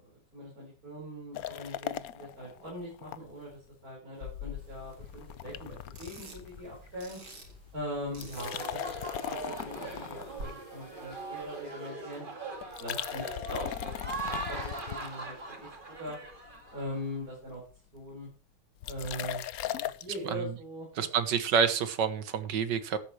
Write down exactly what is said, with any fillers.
zumindest mal die Firmen organisieren, die das halt ordentlich machen, ohne dass das halt, ne, da könnte es ja bestimmte Flächen mit bewegen, wo sie die abstellen. Ähm, ja, vielleicht ähm, das wäre eine Option. Äh, hier eher so. Dass man sich vielleicht so vom, vom Gehweg ver